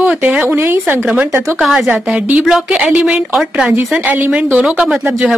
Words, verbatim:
होते हैं उन्हें ही संक्रमण तत्व कहा जाता है। डी ब्लॉक के एलिमेंट और ट्रांजिशन एलिमेंट दोनों का मतलब जो है